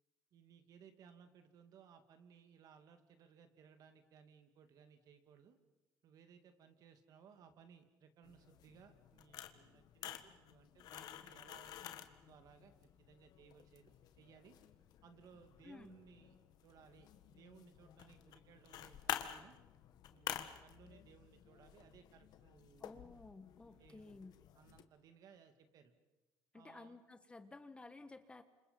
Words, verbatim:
ఈ నీకేదైతే అన్నం పెడుతుందో ఆ పనిని ఇలా అల్లరి చిల్లరగా తిరగడానికి గానీ, ఇంకోటి గానీ చేయకూడదు. నువ్వేదైతే పని చేస్తున్నావో ఆ పని త్రికరణ శుద్ధిగా నీకు నచ్చినట్టు నువ్వు అంటే మనసుకి ఎలా అయితే నచ్చుతుందో అలాగా ఖచ్చితంగా చేయవలసేది చెయ్యాలి. అందులో హ్మ్. దేవుణ్ణి చూడాలి. దేవుణ్ణి చూడడానికి గుడికెళ్ళడం కాదు. నీ కల్లోనే దేవుణ్ణి చూడాలి. అదే కరెక్ట్ ఓహ్! ఓకే. చేయడం అన్నంత దీనిగా చెప్పారు. అంటే ఆహ్, అంత శ్రద్ధ ఉండాలి అని చెప్పారు.